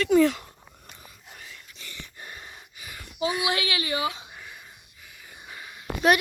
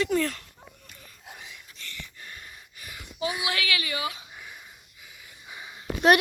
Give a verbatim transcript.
Çıkmıyor. Vallahi geliyor.